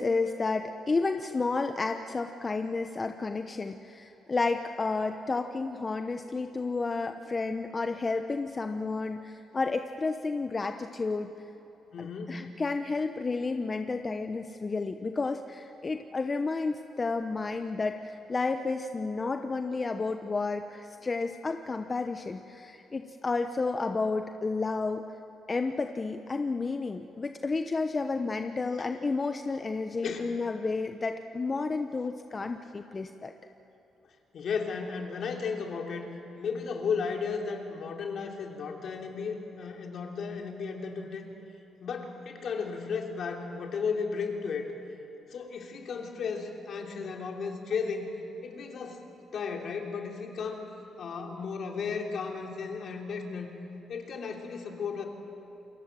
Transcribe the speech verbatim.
is that even small acts of kindness or connection, like uh, talking honestly to a friend or helping someone or expressing gratitude, can help relieve mental tiredness really, because it reminds the mind that life is not only about work, stress, or comparison. It's also about love, empathy, and meaning, which recharge our mental and emotional energy in a way that modern tools can't replace that. Yes, and, and when I think about it, maybe the whole idea is that modern life is not the enemy, uh, is not the enemy at the end of the day, but it kind of reflects back whatever we bring to it. So if we come stressed, anxious, and always chasing, it makes us tired, right? But if we come uh, more aware, calm, and, sen- and intentional, it can actually support us